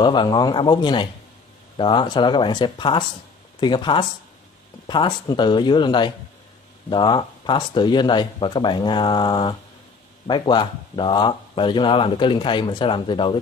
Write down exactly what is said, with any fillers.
và ngón áp út như này. Đó, sau đó các bạn sẽ pass finger pass pass từ ở dưới lên đây. Đó, pass từ dưới lên đây và các bạn uh, back qua. Đó, vậy là chúng ta đã làm được cái link khay. Mình sẽ làm từ đầu tới